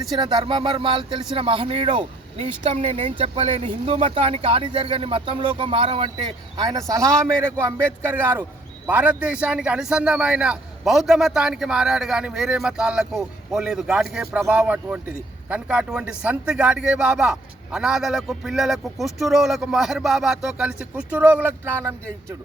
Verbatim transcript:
తెలిసిన ధర్మ మర్మాలు తెలిసిన మహనీయుడు. నీ ఇష్టం నేనేం చెప్పలేను. హిందూ మతానికి ఆడి జరగని మతంలోకి మారమంటే ఆయన సలహా మేరకు అంబేద్కర్ గారు భారతదేశానికి అనుసంధానమైన బౌద్ధ మతానికి మారాడు, కానీ వేరే మతాలకు పోలేదు. గాడ్గే ప్రభావం అటువంటిది కనుక అటువంటి సంత్ గాడ్గే బాబా అనాథలకు, పిల్లలకు, కుష్ఠరోగులకు మహర్ బాబాతో కలిసి కుష్ఠరోగులకు స్నానం చేయించుడు.